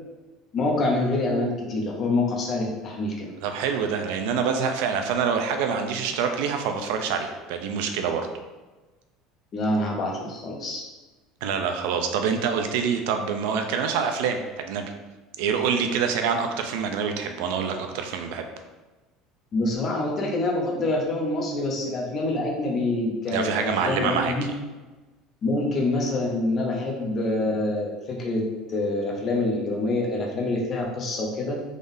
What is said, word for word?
موقع من غير إعلانات كتير، يعتبر موقع سهل التحميل كمان. طب حلو ده، لإن أنا بازهق فعلًا، فأنا لو الحاجة ما عنديش اشتراك ليها فما باتفرّجش عليها، فدي مشكلة برضه. لا أنا هابعت لك خلاص. لا، لا خلاص. طب أنت قُلت لي طب ما اتكلمناش على الأفلام أجنبي، إيه قُل لي كده سريعًا أكتر فيلم أجنبي بتحبه وأنا أقول لك أكتر فيلم باحبه. بصراحة أنا قُلت لك إن أنا بافضّل الأفلام المصري، بس الأفلام الأجنبي ك لو في حاجة كأفلام معلّمة معاك. أجنبي ممكن مثلًا إن أنا باحب فكرة آه، الأفلام الإجرامية، الأفلام اللي فيها قصة وكده.